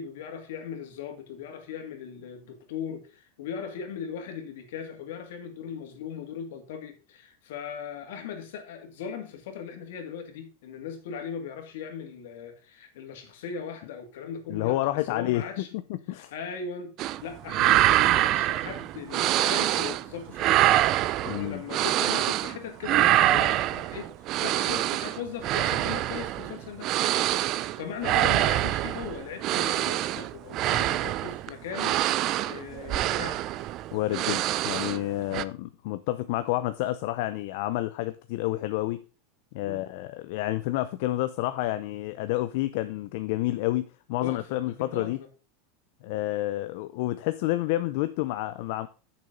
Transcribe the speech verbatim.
وبيعرف يعمل الضابط وبيعرف يعمل الدكتور وبيعرف يعمل الواحد اللي بيكافح وبيعرف يعمل دور المظلوم ودور البلطجي. فاحمد السقا اتظلم في الفتره اللي احنا فيها دلوقتي دي، ان الناس بتقول عليه ما بيعرفش يعمل الا شخصيه واحده او الكلام ده كله اللي هو راحت عليه. ايوه لا احمد لما حتت كده وظف المسلسل ده، فمعنى هو العيد مكان وارد جدا. يعني متفق معاك. واحمد السقا الصراحه يعني عمل حاجات كتير قوي حلوه قوي. يعني فيلم افريكانو ده الصراحه يعني اداؤه فيه كان كان جميل قوي. معظم الافلام من الفتره دي وبتحسه دايما بيعمل دويتو مع مع